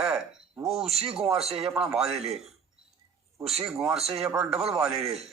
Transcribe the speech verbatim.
है वो उसी कुंवर से ही अपना भा ले ले, उसी कुंवर से ही अपना डबल भा ले ले।